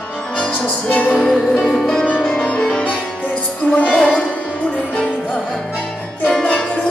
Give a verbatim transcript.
Ya sé que es tu amor una herida, que la cruz